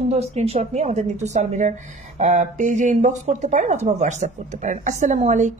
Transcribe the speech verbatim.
সুন্দর স্ক্রিনশট নিয়ে আমাদের নিতু সালমিরার পেজে ইনবক্স করতে পারেন অথবা হোয়াটসঅ্যাপ করতে পারেন। আসসালামু আলাইকুম।